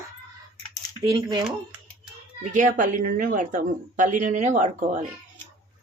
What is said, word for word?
దీనికి మేము విజయ పల్లి నూనె వాడతాము. పల్లి నూనెనే వాడుకోవాలి.